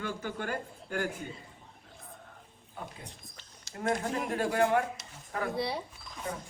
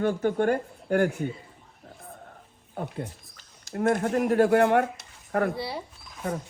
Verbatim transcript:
বিভক্ত করে এনেছি। ওকে ইমের সাথে দুটো কই আমার কারণ কারণ